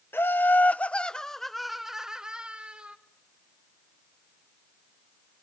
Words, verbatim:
(no speech)